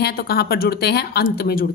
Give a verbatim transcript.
हैं तो कहाँ पर जुड़ते हैं, अंत में जुड़ते हैं।